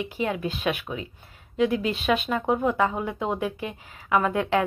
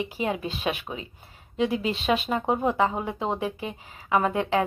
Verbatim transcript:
দেখি আর বিশ্বাস করি। যদি বিশ্বাস না করব তাহলে তো ওদেরকে আমাদের